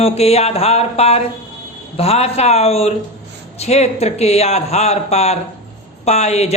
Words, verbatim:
के आधार पर, भाषा और क्षेत्र के आधार पर पाए